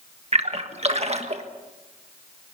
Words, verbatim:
(no speech)